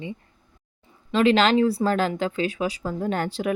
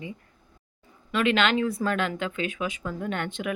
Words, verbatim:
ನೋಡಿ ನಾನು ಯೂಸ್ ಮಾಡೋ ಅಂಥ ಫೇಸ್ ವಾಶ್ ಬಂದು ನ್ಯಾಚುರಲ್